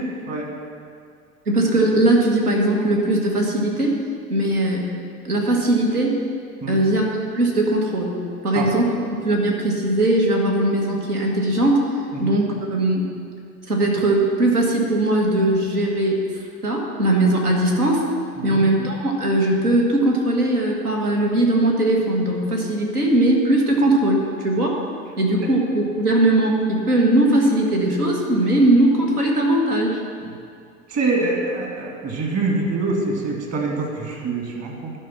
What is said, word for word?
Ouais. Et parce que là, tu dis par exemple le plus de facilité, mais euh, la facilité euh, vient Hmm. avec plus de contrôle. Par exemple, Ah, tu l'as bien précisé, je vais avoir une maison qui est intelligente, donc mhm. euh, ça va être plus facile pour moi de gérer ça, la maison à distance, mais en même Mhm. temps, euh, je peux tout contrôler euh, par le biais de mon téléphone. Donc facilité, mais plus de contrôle, tu vois? Et du coup, Mais le gouvernement, il peut nous faciliter les choses, mais nous contrôler davantage. tu sais, euh, euh, euh, j'ai vu une vidéo, c'est c'est une petite anecdote que je, je raconte.